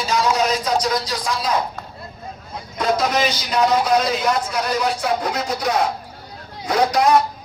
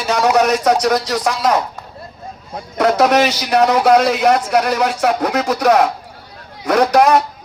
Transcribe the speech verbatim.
ज्ञानोगाळेचा चिरंजीव सांगनाव प्रथमेश ज्ञानोगाळे याच गारळेवाडीचा भूमिपुत्र विरुद्ध